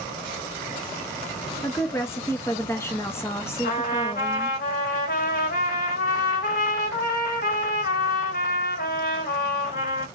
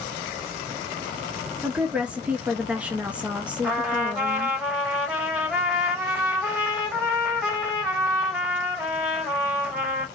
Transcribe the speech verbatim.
A good recipe for the bechamel sauce is the following.